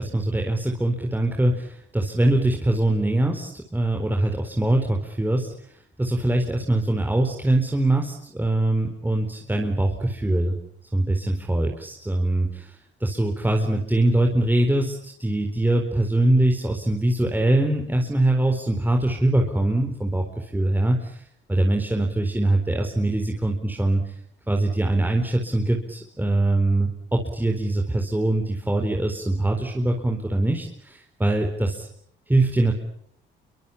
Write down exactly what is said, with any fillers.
Erstmal so der erste Grundgedanke, dass wenn du dich Personen näherst, äh, oder halt auch Smalltalk führst, dass du vielleicht erstmal so 'ne Ausgrenzung machst, ähm, und deinem Bauchgefühl so 'n bisschen folgst. Ähm, dass du quasi mit den Leuten redest, die dir persönlich so aus dem Visuellen erstmal heraus sympathisch rüberkommen, vom Bauchgefühl her, weil der Mensch ja natürlich innerhalb der ersten Millisekunden schon quasi dir eine Einschätzung gibt, ähm, ob dir diese Person, die vor dir ist, sympathisch rüberkommt oder nicht, weil das hilft dir nat